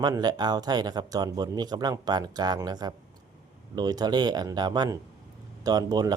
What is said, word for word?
มันและอ่าวไทยนะครับตอนบนมีกำลังปานกลางนะครับโดยทะเลอันดามันตอนบน